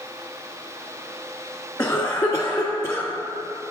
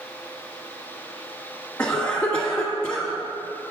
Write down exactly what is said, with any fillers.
(no speech)